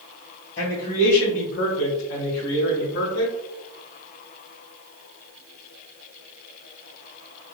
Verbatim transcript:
Can the creation be perfect and the Creator be perfect?